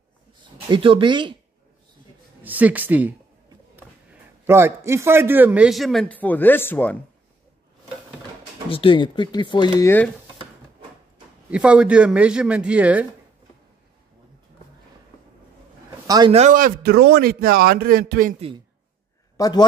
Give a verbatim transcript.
it will be sixty. Right, if I do a measurement for this one, I'm just doing it quickly for you here. If I would do a measurement here, I know I've drawn it now one hundred twenty, but what